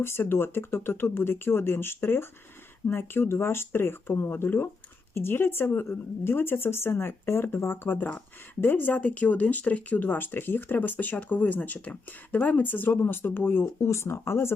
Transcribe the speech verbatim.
дотик, тобто тут буде кю один штрих на кю два штрих по модулю, і ділиться, ділиться це все на ар два квадрат. Де взяти кю один штрих, кю два штрих? Їх треба спочатку визначити. Давай ми це зробимо з тобою усно, але